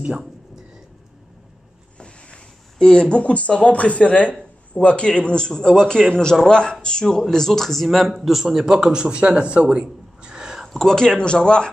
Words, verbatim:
bien. Et beaucoup de savants préféraient Waki' ibn, Waki' ibn Jarrah sur les autres imams de son époque comme Sufyan al-Thawri. Donc Waki' ibn Jarrah